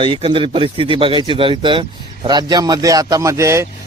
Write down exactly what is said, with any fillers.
एकंदरीत परिस्थिती बघायची झाली तर राज्यामध्ये आता म्हणजे